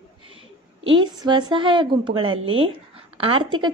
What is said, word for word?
ಈ ಸ್ವಸಹಾಯ ಗುಂಪುಗಳಲ್ಲಿ ಆರ್ಥಿಕ